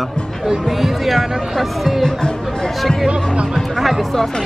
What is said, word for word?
Louisiana crusted chicken. I had the sauce on